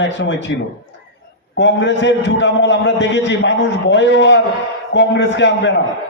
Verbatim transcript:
এক সময় ছিল কংগ্রেসের জুট আমল আমরা দেখেছি, মানুষ ভয়েও আর কংগ্রেসকে আনবে না।